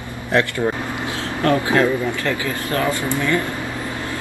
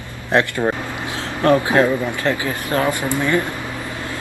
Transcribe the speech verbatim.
extra. Okay, we're going to take this off for a minute.